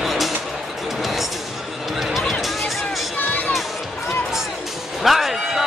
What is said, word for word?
Nice!